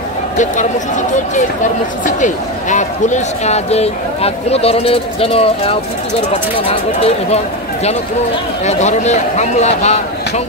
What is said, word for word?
যে কর্মসূচি চলছে এই কর্মসূচিতে পুলিশ যে কোনো ধরনের যেন অপ্রীতিকর ঘটনা না ঘটে এবং যেন কোনো ধরনের হামলা বা